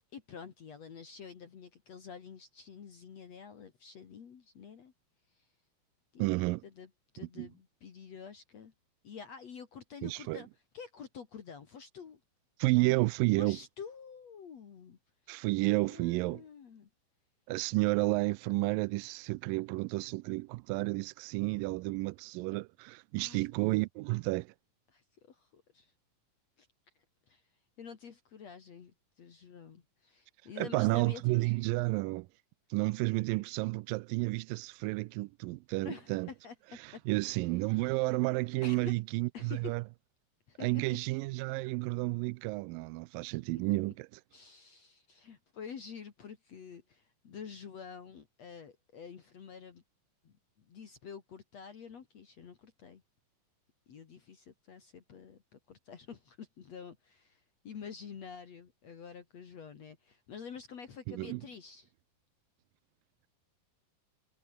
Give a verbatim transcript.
E pronto, e ela nasceu, ainda vinha com aqueles olhinhos de chinesinha dela, fechadinhos, não era? Uhum. Toda, toda pirirosca. E, ah, e eu cortei-lhe o cordão. Foi. Quem é que cortou o cordão? Foste tu? Fui eu, fui eu. Foste tu? Fui eu, fui eu. A senhora lá, a enfermeira, disse se eu queria, perguntou se eu queria cortar, eu disse que sim, e ela deu-me uma tesoura, esticou e eu cortei. Ai, que horror. Eu não tive coragem, João. Epá, na altura digo já não. Não me fez muita impressão porque já tinha visto a sofrer aquilo tudo, tanto, tanto. E assim, não vou armar aqui em mariquinhas agora, em queixinhas já em cordão umbilical. Não, não faz sentido nenhum. Foi giro porque do João a, a enfermeira disse para eu cortar e eu não quis, eu não cortei. E o difícil que está a ser para, para cortar um cordão imaginário agora com o João, né? Mas lembras-te como é que foi com a Beatriz?